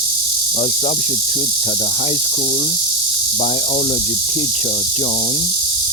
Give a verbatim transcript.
a substitute at the high school biology teacher John